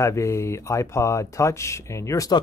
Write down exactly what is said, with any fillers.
have a iPod Touch and you're stuck